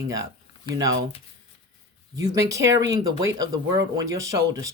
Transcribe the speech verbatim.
up. You know, you've been carrying the weight of the world on your shoulders,